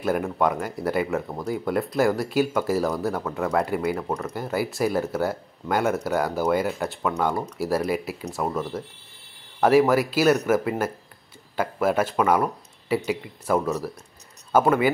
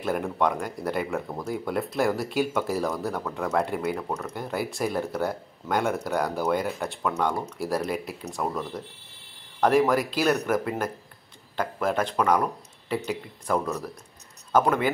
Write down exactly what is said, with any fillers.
இல்லை என்னென்னு பாருங்கள். இந்த டைப்பில் இருக்கும்போது இப்போ லெஃப்ட்டில் வந்து கீழ் பக்கத்தில் வந்து என்ன பண்ணுறேன், பேட்டரி மெயினை போட்டிருக்கேன். ரைட் சைடில் இருக்கிற மேலே இருக்கிற அந்த ஒயரை டச் பண்ணாலும் இந்த ரிலே டிக்குன்னு சவுண்ட் வருது. அதே மாதிரி கீழே இருக்கிற பின்னை டக் டச் பண்ணாலும் டிக் டிக் டிக் சவுண்ட் வருது. அப்போ நம்ம என்ன